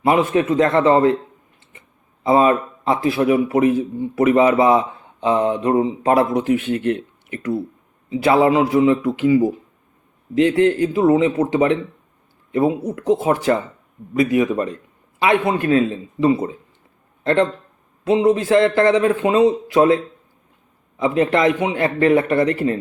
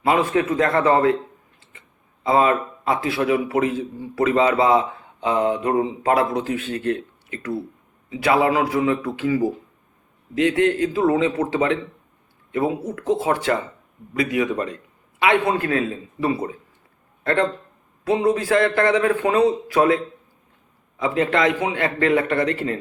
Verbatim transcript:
মানুষকে একটু দেখাতে হবে আমার আত্মীয় স্বজন পরিবার বা ধরুন পাড়া প্রতিবেশীকে একটু জ্বালানোর জন্য একটু কিনবো, দিয়েতে কিন্তু লোনে পড়তে পারেন এবং উটকো খরচা বৃদ্ধি হতে পারে। আইফোন কিনে নিলেন দুম করে, একটা পনেরো বিশ হাজার টাকা দামের ফোনেও চলে, আপনি একটা আইফোন এক দেড় লাখ টাকা দিয়ে কিনে